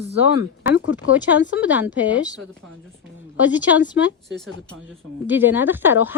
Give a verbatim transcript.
زون هم کورتکو چند سو بودن پیش؟ هشتصد و پنجاه تومان. بازی چند سمه؟ سیصد و پنجاه تومان. دیده ندختر